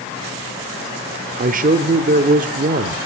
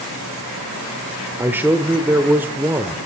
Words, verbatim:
I showed her there was one